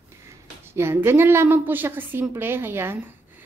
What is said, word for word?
Yan, ganyan lamang po siya kasimple. Ayan.